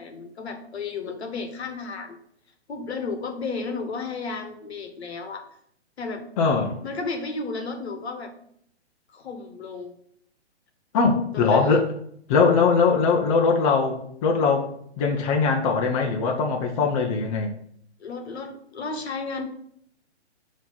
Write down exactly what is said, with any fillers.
มันก็แบบเอออยู่มันก็เบรกข้างทางปุ๊บแล้วหนูก็เบรกแล้วหนูก็พยายามเบรกแล้วอ่ะแต่แบบเออมันก็เบรกไม่อยู่แล้วรถหนูก็แบบข่มลงเอ้าเหรอแล้วแล้วแล้วแล้วแล้วรถเรารถเรายังใช้งานต่อได้ไหมหรือว่าต้องเอาไปซ่อมเลยหรือยังไงรถรถรถใช้งาน